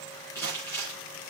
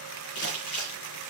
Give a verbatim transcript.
(no speech)